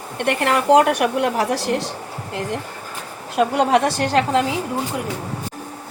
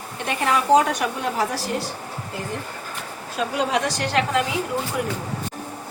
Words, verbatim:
দেখেন আমার পরোটা সবগুলো ভাজা শেষ, এই যে সবগুলো ভাজা শেষ। এখন আমি রোল করে নেব।